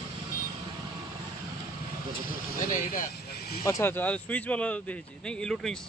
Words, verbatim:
अच्छा अच्छा स्विच वाला देखिए नहीं इलेक्ट्रॉनिक्स